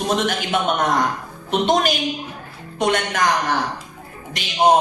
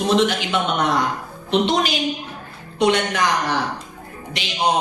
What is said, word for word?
Sumunod ang ibang mga tuntunin tulad ng uh, day of